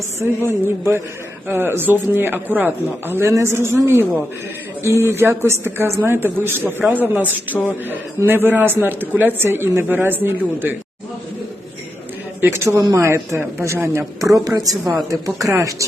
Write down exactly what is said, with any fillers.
Красиво, ніби зовні акуратно, але не зрозуміло. І якось така, знаєте, вийшла фраза в нас, що невиразна артикуляція і невиразні люди. Якщо ви маєте бажання пропрацювати, покращити,